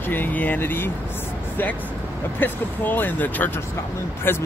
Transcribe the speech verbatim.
Christianity, sex, Episcopal, and the Church of Scotland, Presbyterian.